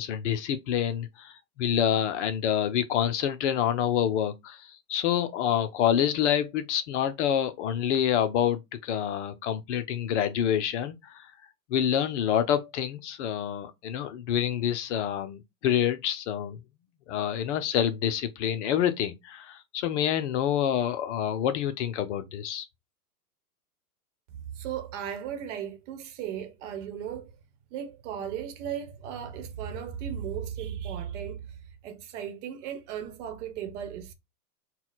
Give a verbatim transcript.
so discipline will uh, and uh, we concentrate on our work. So uh, college life, it's not uh, only about uh, completing graduation. We learn a lot of things uh, you know during this um, periods, um, uh, you know self discipline, everything. So may I know uh, uh, what do you think about this? So I would like to say, uh, you know, like college life uh, is one of the most important, exciting, and unforgettable